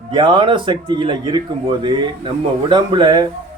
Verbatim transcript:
தியான சக்தியில் இருக்கும்போது நம்ம உடம்புல